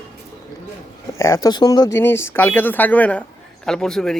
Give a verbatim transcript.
এত সুন্দর জিনিস কালকে তো থাকবে না, কাল পরশু বেরিয়ে